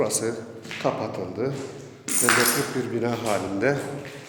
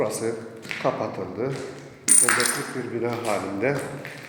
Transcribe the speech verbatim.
Burası kapatıldı ve dörtlük bir bina halinde